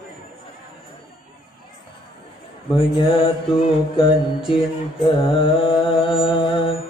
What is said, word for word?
menyatukan cinta